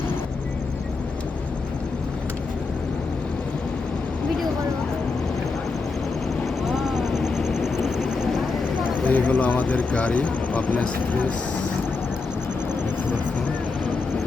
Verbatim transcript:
এই হলো আমাদের গাড়ি পাবনা এক্সপ্রেস।